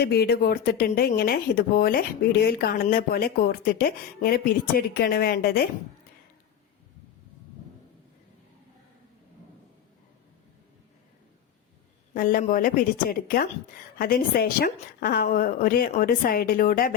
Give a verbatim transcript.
Bede കോർത്തിട്ടുണ്ട്. ഇങ്ങനെ ഇതുപോലെ വീഡിയോയിൽ കാണുന്ന പോലെ കോർത്തിട്ട് ഇങ്ങനെ പിരിച്ചെടുക്കുകയാണ് വേണ്ടത്. നല്ല പോലെ പിരിച്ചെടുക്കുക. അതിനുശേഷം ഒരു ഒരു സൈഡിലൂടെ